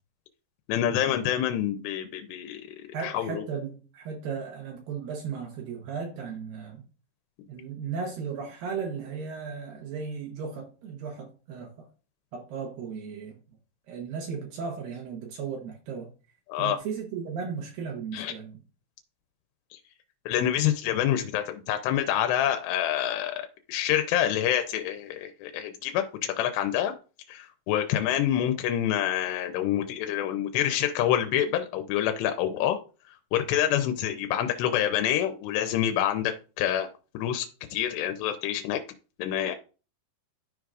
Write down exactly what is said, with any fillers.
لان دايما دايما بي- بي- ح- بيحاولوا. حتى حتى أنا كنت بسمع فيديوهات عن الناس الرحالة اللي هي زي جوخة جوخة خطاب، والناس اللي بتسافر يعني وبتصور محتوى. كانت اه، فيزا اليابان مشكلة بالنسبة لهم. لان فيزا اليابان مش بتعت- بتعتمد على آه، الشركه اللي هي ت- هتجيبك وتشغلك عندها. وكمان ممكن آه، لو مدير لو المدير الشركه هو اللي بيقبل او بيقول لك لا او اه. وغير كده لازم ت- يبقى عندك لغه يابانيه، ولازم يبقى عندك آه، فلوس كتير يعني تقدر تعيش هناك، لان هي